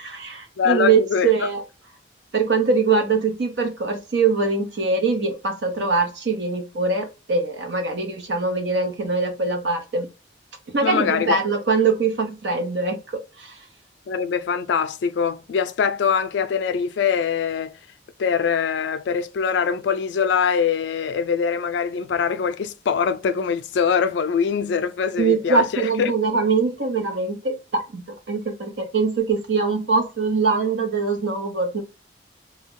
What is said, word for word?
Bello anche quello. Invece, per quanto riguarda tutti i percorsi, volentieri, vi- passa a trovarci, vieni pure e magari riusciamo a venire anche noi da quella parte. Ma Magari magari, guarda, d'inverno, quando qui fa freddo, ecco. sarebbe fantastico. Vi aspetto anche a Tenerife eh, per, eh, per esplorare un po' l'isola e, e vedere magari di imparare qualche sport come il surf o il windsurf, se vi Mi piace. piacerebbe veramente, veramente tanto, anche perché penso che sia un po' sull'onda dello snowboard.